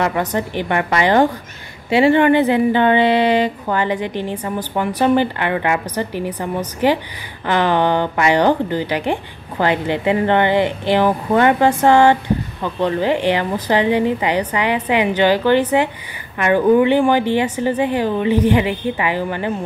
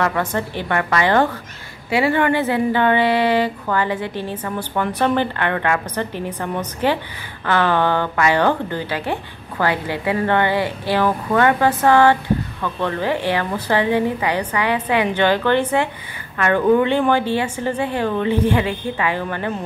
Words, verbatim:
তাৰ পাছত এবাৰ পায়স তেনে ধৰণে যেনদৰে খোৱালে যে তিনি চামুচ পঞ্চমৃত আৰু তাৰ পাছত তিনি চামুচকে পায়স দুইটাকে খুৱাই দিলে তেনদৰে এও খোৱাৰ পাছত সকলোৱে এয়া মোৰ ছোৱালীজনী তাইও চাই আছে এনজয় কৰিছে আৰু উৰুলি মই দি আছিলো যে সেই উৰুলি দিয়া দেখি তাইও মানে